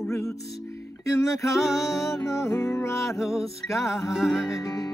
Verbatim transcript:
roots in the Colorado sky.